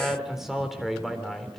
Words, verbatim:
and solitary by night.